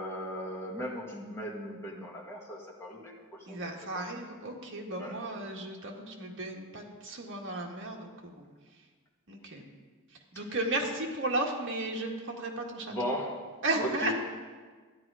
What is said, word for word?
Heu, même quand tu mets une baigne dans la mer, ça ça peut arriver que le poisson Il a ça s'échappe. arrive? OK, bah, Ouais. moi, heu, je t'avoue que je me baigne pas souvent dans la mer, donc heu, bon, OK. Donc heu, merci pour l'offre, mais je ne prendrai pas ton château. Bon, OK.